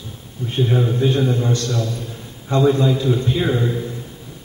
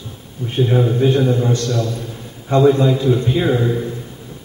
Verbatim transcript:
We should have a vision of ourselves, how we'd like to appear